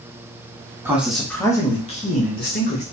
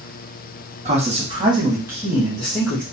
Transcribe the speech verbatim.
caused a surprisingly keen and distinctly